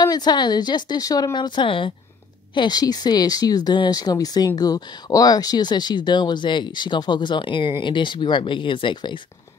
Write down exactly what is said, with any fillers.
How many times in just this short amount of time has she said she was done, she gonna be single, or she'll say she's done with Zach, she gonna focus on Aaron, and then she'll be right back in Zach's face?